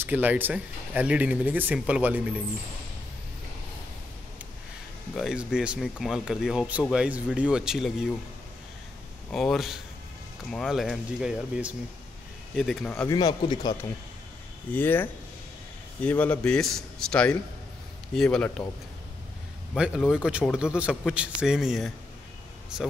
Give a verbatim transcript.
इसकी लाइट्स हैं एलईडी नहीं मिलेगी, सिंपल वाली मिलेंगी। गाइस बेस में कमाल कर दिया। होप सो गाइस वीडियो अच्छी लगी हो, और कमाल है एमजी का यार बेस में। ये देखना अभी मैं आपको दिखाता हूँ, ये है ये वाला बेस स्टाइल, ये वाला टॉप। भाई अलॉय को छोड़ दो तो सब कुछ सेम ही है, सब